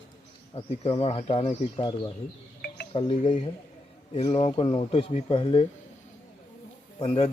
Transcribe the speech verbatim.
अतिक्रमण हटाने की कार्यवाही कर ली गई है। इन लोगों को नोटिस भी पहले पंद्रह